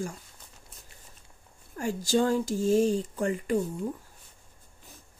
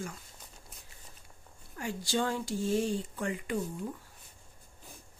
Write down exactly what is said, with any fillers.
Now adjoint A equal to